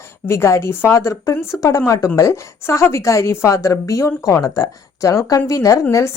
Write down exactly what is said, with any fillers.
വികാരി father Prince പടമാട്ടുമ്പൽ, സഹവികാരി father Biyon കോണത്ത്, general convener Nelson